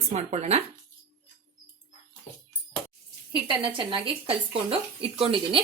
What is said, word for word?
Mix ಮಾಡ್ಕೊಳ್ಳೋಣ. ಹಿಟ್ಟನ್ನ ಚೆನ್ನಾಗಿ ಕಲಿಸ್ಕೊಂಡು ಇಟ್ಕೊಂಡಿದ್ದೀನಿ.